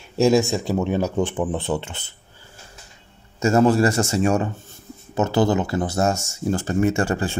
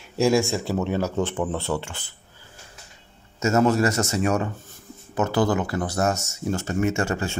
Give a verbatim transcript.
Él es el que murió en la cruz por nosotros. Te damos gracias, Señor, por todo lo que nos das y nos permite reflexionar